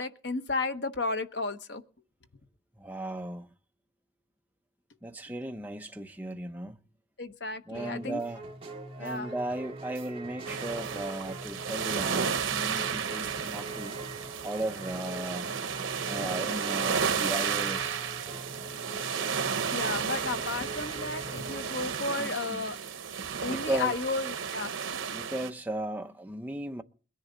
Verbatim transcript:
like inside the product also. Wow, that's really nice to hear, you know. Exactly. I And think, uh, and yeah. I I will make sure uh, to tell uh, many people not to order uh, uh, in uh, the iOS. Yeah, but apart from that, if you go for uh, only because iOS, yeah. because uh, me